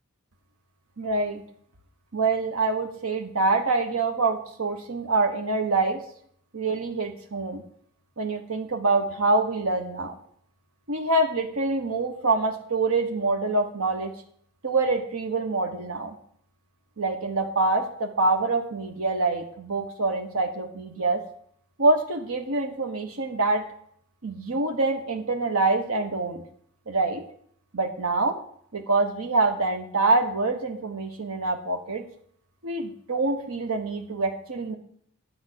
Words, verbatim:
Right. Well, I would say that idea of outsourcing our inner lives really hits home when you think about how we learn now. We have literally moved from a storage model of knowledge to a retrieval model now. Like in the past, the power of media like books or encyclopedias was to give you information that you then internalized and owned, right? But now, because we have the entire world's information in our pockets, we don't feel the need to actually.